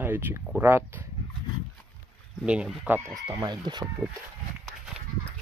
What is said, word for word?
Aici e curat. Bine, bucata asta mai e de făcut.